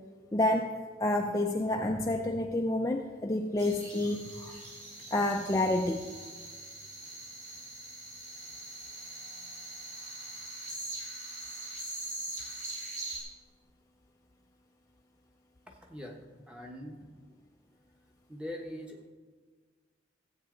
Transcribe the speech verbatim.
Then, uh, facing an uncertainty moment replace the uh, clarity. Yeah, and there is